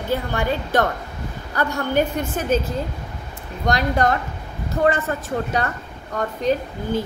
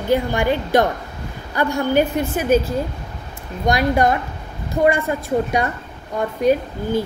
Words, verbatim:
ये हमारे डॉट। अब हमने फिर से देखिए वन डॉट, थोड़ा सा छोटा और फिर नीचे।